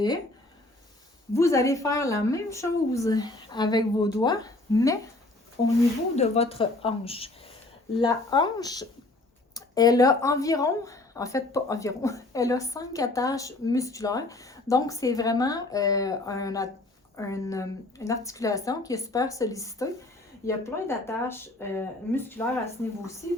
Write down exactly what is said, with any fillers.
Vous allez faire la même chose avec vos doigts, mais au niveau de votre hanche. La hanche, elle a environ, en fait pas environ, elle a cinq attaches musculaires. Donc, c'est vraiment euh, un, un, une articulation qui est super sollicitée. Il y a plein d'attaches euh, musculaires à ce niveau-ci.